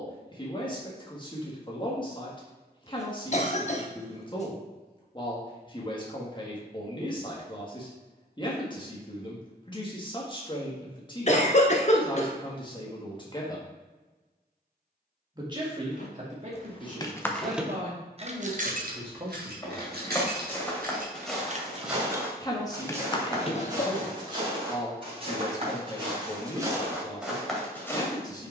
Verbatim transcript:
If you wear spectacles suited for long sight, you cannot see the subject moving at all, while if you wear concave or nearsight glasses, the effort to see through them produces such strain and fatigue that his eyes become disabled altogether. But Geoffrey had defective vision in his left eye and wore spectacles constantly. He cannot see the subject moving at all, while if he wears concave or nearsight glasses, the effort to see